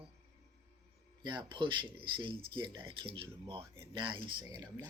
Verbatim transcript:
Y'all pushing it. Say he's getting at Kendrick Lamar, and now he's saying I'm not.